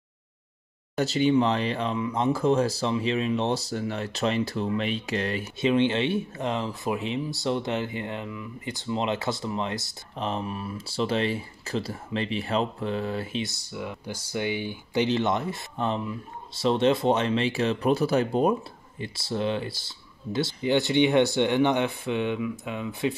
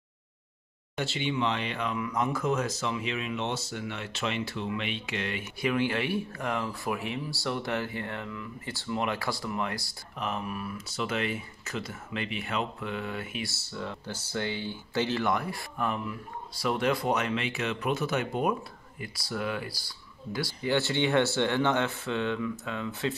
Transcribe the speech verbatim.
Actually, my um, uncle has some hearing loss, and I'm trying to make a hearing aid uh, for him so that um, it's more like customized, um, so they could maybe help uh, his, uh, let's say, daily life. Um, so therefore, I make a prototype board. It's uh, it's this. It actually has an N R F um, um, fifty.